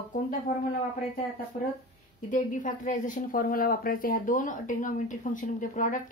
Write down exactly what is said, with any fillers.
कोणता फॉर्म्युला वापरायचा आहे आता परत इथे डिफॅक्टरायझेशन फॉर्म्युला वापरायचा. ह्या दोन ट्रिग्नोमेट्रिक फंक्शन मध्ये प्रॉडक्ट